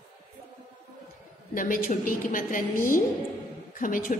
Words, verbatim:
न में छोटी की मात्रा नी, ख में छोटी